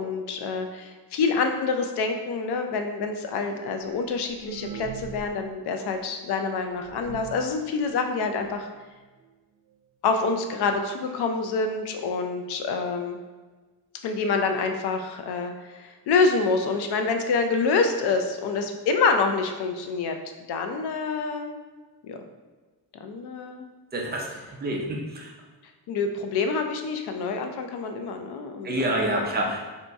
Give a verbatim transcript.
und, äh, viel anderes Denken, ne? Wenn wenn's halt also unterschiedliche Plätze wären, dann wäre es halt seiner Meinung nach anders. Also, es sind viele Sachen, die halt einfach auf uns gerade zugekommen sind und, ähm, die man dann einfach, äh, lösen muss. Und ich meine, wenn's dann gelöst ist und es immer noch nicht funktioniert, dann, äh ja, dann, äh Dann hast du 'n Problem. Nö, Probleme habe ich nicht. Kann neu anfangen kann man immer, ne? Und, Ja, ja, äh klar.